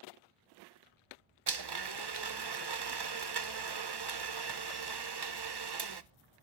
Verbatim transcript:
(no speech)